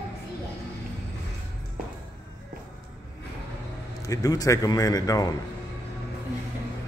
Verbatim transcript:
It do take a minute, don't it?